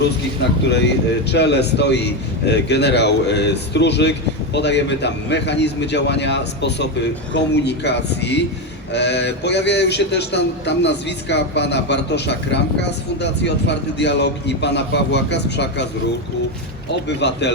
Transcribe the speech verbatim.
Ruskich, na której czele stoi generał Strużyk. Podajemy tam mechanizmy działania, sposoby komunikacji. Pojawiają się też tam, tam nazwiska pana Bartosza Kramka z Fundacji Otwarty Dialog i pana Pawła Kasprzaka z Ruchu Obywatela.